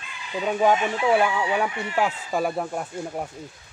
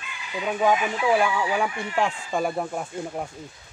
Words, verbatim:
Sobrang gwapo nito, wala, walang pintas. Talagang class A na class A.